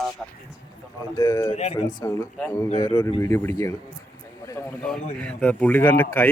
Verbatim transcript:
എൻ്റെ ഫ്രണ്ട്സാണ്. അവൻ വേറൊരു വീഡിയോ പിടിക്കുകയാണ്. പുള്ളിക്കാരൻ്റെ കൈ